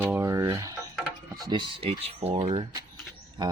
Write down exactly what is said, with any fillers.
or what's this, H four